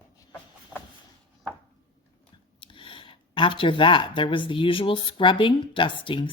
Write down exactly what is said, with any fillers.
After that, there was the usual scrubbing, dusting,